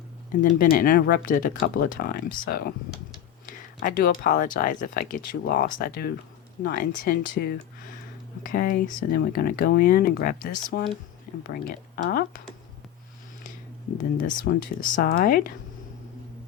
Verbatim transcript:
and then been interrupted a couple of times. So I do apologize if I get you lost. I do not intend to. Okay, so then we're going to go in and grab this one and bring it up. And then this one to the side.